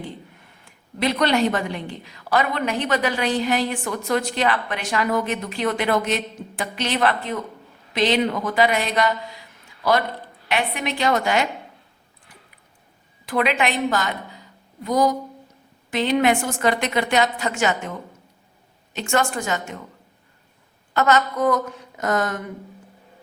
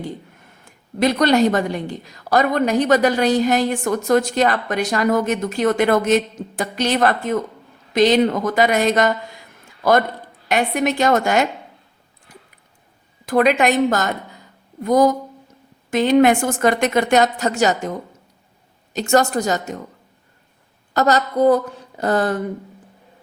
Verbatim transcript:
बिल्कुल नहीं बदलेंगी, और वो नहीं बदल रही हैं ये सोच सोच के आप परेशान होगे, दुखी होते रहोगे, तकलीफ आपकी, पेन होता रहेगा। और ऐसे में क्या होता है, थोड़े टाइम बाद वो पेन महसूस करते करते आप थक जाते हो, एग्जॉस्ट हो जाते हो। अब आपको आ,